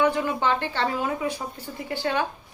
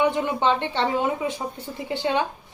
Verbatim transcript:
জন্য বার্থডে আমি মনে করি সবকিছু থেকে সেরা।